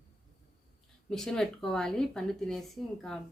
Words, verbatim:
machine పెట్టుకోవాలి పన్ను తినేసి ఇంకా